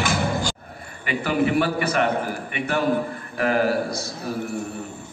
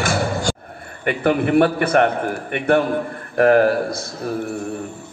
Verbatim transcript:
एकदम हिम्मत के साथ, एकदम